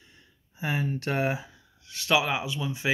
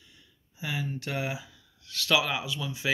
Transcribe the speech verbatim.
And uh, start that as one thing.